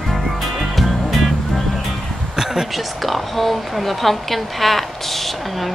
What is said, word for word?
I just got home from the pumpkin patch and I'm